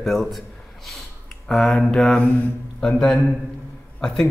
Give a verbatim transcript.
built, and um, and then I think